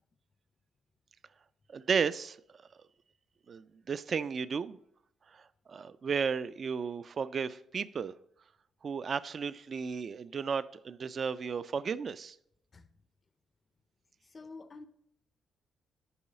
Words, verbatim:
This, uh, this thing you do, uh, where you forgive people who absolutely do not deserve your forgiveness. So I'm